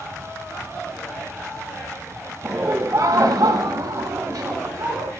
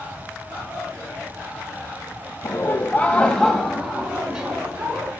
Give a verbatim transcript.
(no speech)